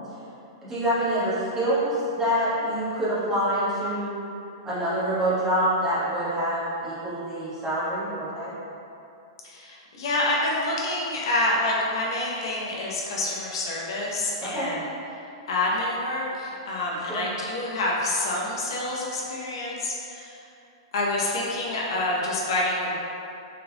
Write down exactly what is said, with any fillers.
Do you have any other skills that you could apply to another remote job that would have equal the salary or pay? Yeah, I've been looking at like my main thing is customer service Okay. and admin work. Um, and Sure. I do have some sales experience. I was thinking of just finding